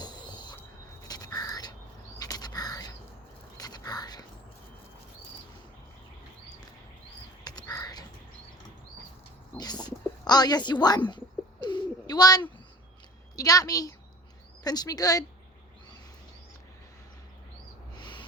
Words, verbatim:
Oh, yes, you won. You won. You got me. Pinched me good.